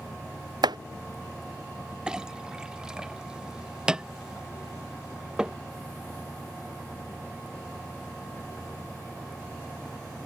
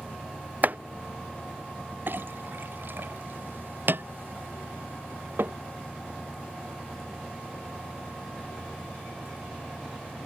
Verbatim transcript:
(no speech)